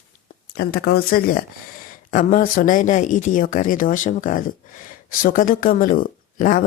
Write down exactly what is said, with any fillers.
అంత కౌసల్య, అమ్మ సునైనా, ఇది ఒకరి దోషము కాదు. సుఖదుఖములు లాభ